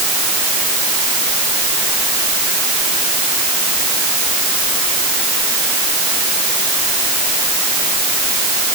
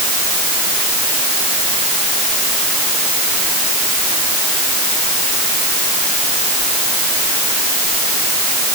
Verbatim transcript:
(no speech)